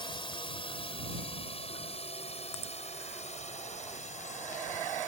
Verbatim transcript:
(no speech)